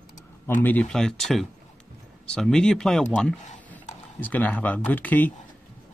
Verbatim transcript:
on Media Player two. So Media Player one is going to have a good key,